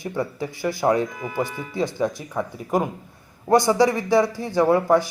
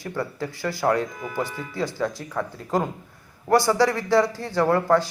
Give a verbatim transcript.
प्रत्यक्ष शाळेत उपस्थिती असल्याची खात्री करून व सदर विद्यार्थी जवळपास